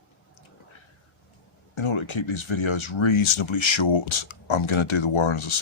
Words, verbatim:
In order to keep these videos reasonably short, I'm going to do the Warren as a